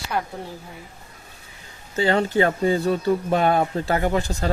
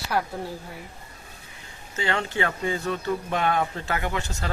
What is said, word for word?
ছাড়তো না ভাই। তো এখন কি আপনি যৌতুক বা আপনি টাকা পয়সা ছাড়া